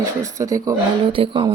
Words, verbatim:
সুস্থ থেকো, ভালো থেকো।